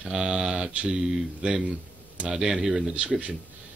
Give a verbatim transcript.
uh, to them uh, down here in the description.